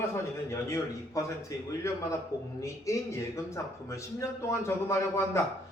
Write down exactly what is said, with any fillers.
선의는 연이율 이 퍼센트이고 일 년마다 복리인 예금 상품을 십 년 동안 저금하려고 한다.